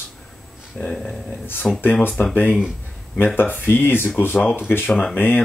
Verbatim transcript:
é, são temas também metafísicos, autoquestionamento.